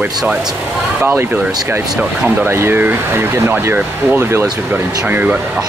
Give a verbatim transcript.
Website's bali villa escapes dot com dot a u and you'll get an idea of all the villas we've got in Canggu. We've got a